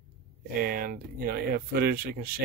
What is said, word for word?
And, you know, you have footage you can share.